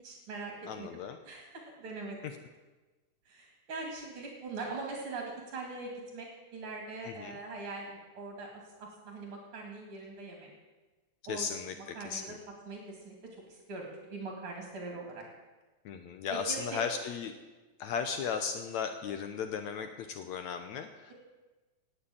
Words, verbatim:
Hiç merak etmedim. Anladım. Denemedim. Yani, şimdilik bunlar ama mesela bir İtalya'ya gitmek ileride, Hı hı. eee, hayalim. Orada as aslında, hani, makarnayı yerinde yemek. Oradaki Kesinlikle, makarnayı da kesinlikle. tatmayı kesinlikle çok istiyorum çünkü bir makarna severi olarak. Hı hı. Ya, Peki, aslında her şey şeyi her şeyi aslında yerinde denemek de çok önemli.